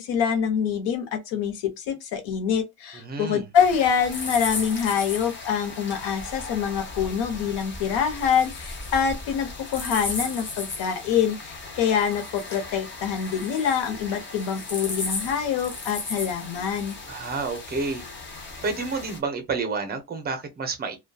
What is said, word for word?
sila ng nidim at sumisipsip sa init. Bukod Mhm. pa riyan, maraming hayop ang umaasa sa mga puno bilang tirahan at pinagkukuhanan ng pagkain. Kaya napoprotektahan din nila ang iba't ibang uri ng hayop at halaman. Ah, okay. Puwede mo din bang ipaliwanag kung bakit mas mai